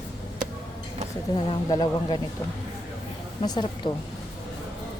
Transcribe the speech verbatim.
So, ito na lang dalawang ganito. Masarap to.